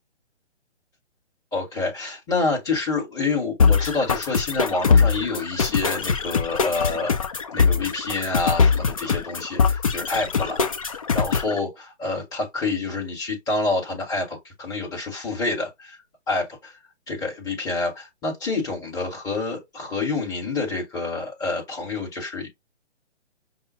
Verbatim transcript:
OK，那就是因为我我知道就是说现在网络上也有一些那个呃，那个 VPN 啊什么的这些东西，就是 App 了。然后，呃，它可以就是你去 download 它的 App，可能有的是付费的 App，这个 VPN。那这种的和和用您的这个，呃，朋友就是